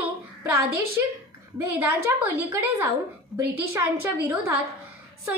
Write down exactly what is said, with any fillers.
प्रादेशिक भेदांच्या पलीकडे जाऊन ब्रिटिशांच्या विरोधात